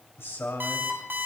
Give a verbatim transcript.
the side,